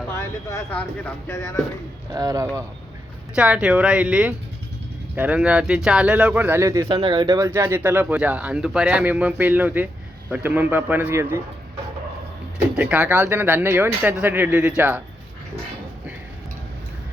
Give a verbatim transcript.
पाहिले तर सारखे धमक्या देणार नाही. अरे वा, चहा ठेव राहिली कारण ती चहा लवकर झाली होती. संध्याकाळी डबल चहा देताला पोजा आणि दुपारी आम्ही मग पेल नव्हते, फक्त मग पप्पानच गेली. ते काका आले त्यांना धान्य घेऊन त्यांच्यासाठी ठेवली होती चहा.